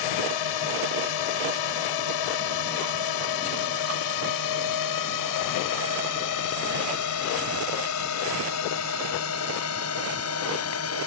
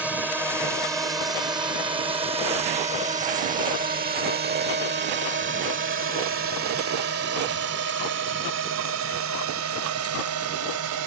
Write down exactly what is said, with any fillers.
(no speech)